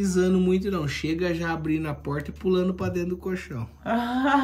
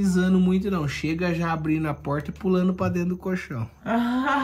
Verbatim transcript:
Pisando muito não, chega já abrindo a porta e pulando pra dentro do colchão.